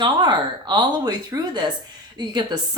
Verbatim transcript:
star all the way through this. You get the